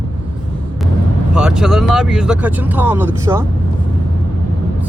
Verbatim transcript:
Parçaların abi yüzde kaçını tamamladık şu an?